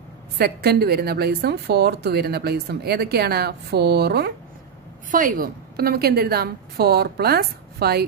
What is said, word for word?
Second വരുന്ന പ്ലേസും fourth വരുന്ന പ്ലേസും ഏതൊക്കെയാണ്? ഫോറും ഫൈവും. അപ്പൊ നമുക്ക് എന്തെഴുതാം? Four plus five